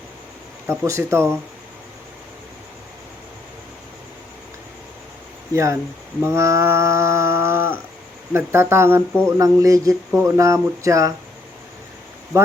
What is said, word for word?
Tapos ito, yan, mga nagtatangan po ng legit po na mutya.